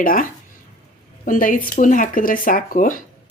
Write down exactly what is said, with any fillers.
ಬೇಡ, ಒಂದು ಐದು ಸ್ಪೂನ್ ಹಾಕಿದ್ರೆ ಸಾಕು.